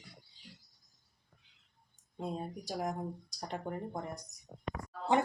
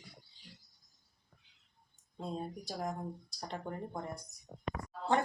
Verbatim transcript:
এই আর কি। চলো এখন ছাটা করে নিই, পরে আসছি।